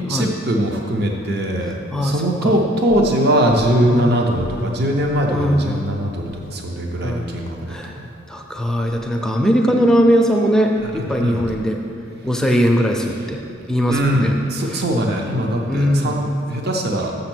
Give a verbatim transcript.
チップも含めて、はい、そのと当時はじゅうななドルとかじゅうねんまえとかでじゅうななドルとかそれぐらいの金額、高い。だってなんかアメリカのラーメン屋さんもね一杯日本円でごせんえんぐらいするって言いますもんね、うん、そ, そうだね、まあ、だって、うん、下手したら